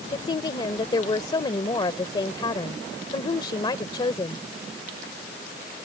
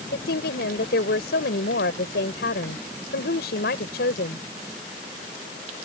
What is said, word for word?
It seemed to him that there were so many more of the same pattern, from whom she might have chosen.